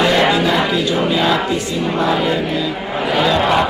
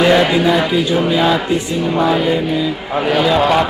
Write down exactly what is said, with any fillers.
बिना की जो में आती सिंह माले में या पाप